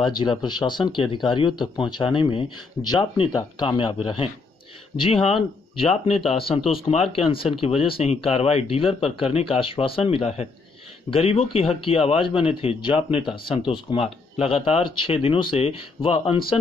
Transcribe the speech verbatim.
आज जिला प्रशासन के अधिकारियों तक पहुंचाने में जाप नेता कामयाब रहे। जी हां, जाप नेता संतोष कुमार के अनशन की वजह से ही कार्रवाई डीलर पर करने का आश्वासन मिला है। गरीबों की हक की आवाज बने थे जाप नेता संतोष कुमार। लगातार छह दिनों से वह अनशन